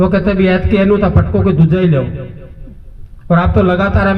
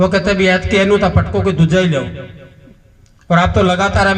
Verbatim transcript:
वो कहते भी आज के एनु था पटको के दुजाई लो और आप तो लगातार